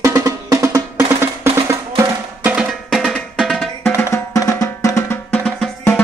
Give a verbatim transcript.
(no speech)